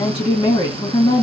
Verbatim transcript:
to be married for her money.